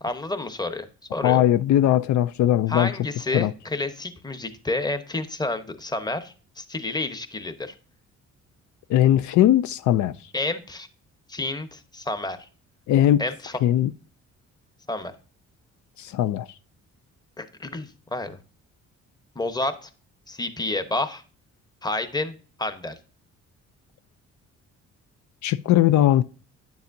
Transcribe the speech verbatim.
Anladın mı soruyu? Soruyorum. Hayır, bir daha telaffuz eder misin? Ben çok kötü Hangisi telaffuz. klasik müzikte Enfin Samer stiliyle ilişkilidir? Enfin Samer. Enfin Samer. Enfin Enfin Samer. Samer. Aynen. Mozart, C P. Bach, Haydn, Handel. Şıkları bir daha al.